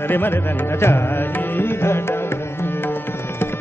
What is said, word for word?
Hare Mare Danda Jari Gada